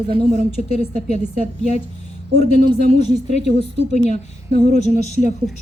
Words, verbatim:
За номером чотириста п'ятдесят п'ять орденом за мужність третього ступеня нагороджено Шляховчук